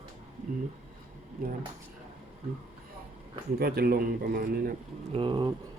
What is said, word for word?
นะมันก็จะลงประมาณนี้นะอ๋อ